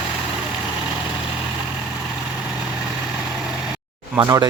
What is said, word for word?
మనోడైతే